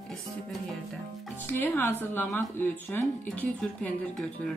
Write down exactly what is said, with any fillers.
isti bir yerdə. İçliyi hazırlamaq üçün iki cür pendir götürürəm.